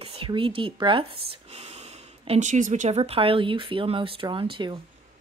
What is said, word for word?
three deep breaths and choose whichever pile you feel most drawn to.